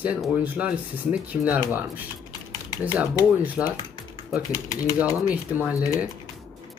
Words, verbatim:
oyuncular listesinde kimler varmış? Mesela bu oyuncular bakın imzalama ihtimalleri